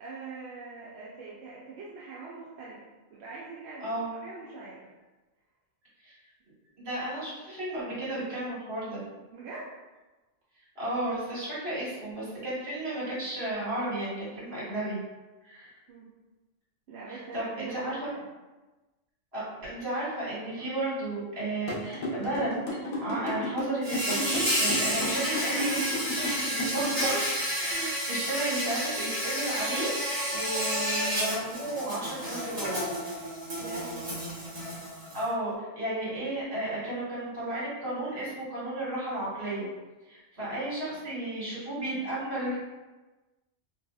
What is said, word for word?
آه، في ك- في جسم حيوان مختلف، ويبقى عايز يرجع لجسمه اه، الطبيعي ومش عارف. ده انا شفت فيلم قبل كده بيتكلم عن الحوار ده. بجد؟ اه بس مش فاكرة اسمه، بس كان فيلم ما كانش عربي يعني، كان فيلم اجنبي. مم. لا بس انا طب انت بحب عارفة، ال... اه انت عارفة ان في برضو آه بلد ع- آه، حظرت التدخين، يعني انا مش فاكرة اي مسكر يشتغل يتعمل يتعمل عليه، وغرموه عشرة مليون دولار. ياه. اه يعني ايه، آه، كانوا كانوا مطلعين القانون اسمه قانون الراحة العقلية، فأي شخص يشوفوه بيتأمل